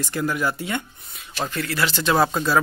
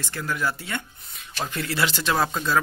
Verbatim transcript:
इसके अंदर जाती है और फिर इधर से जब आपका गर्म